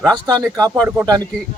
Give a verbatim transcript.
రాష్ట్రాన్ని కాపాడుకోవటానికి